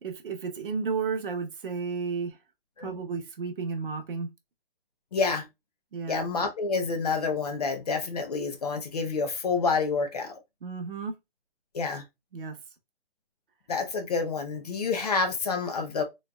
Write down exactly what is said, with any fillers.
If if it's indoors, I would say Mm. probably sweeping and mopping. Yeah. Yeah, Yeah. mopping is another one that definitely is going to give you a full body workout. Mhm. Yeah. Yes. That's a good one. Do you have some of the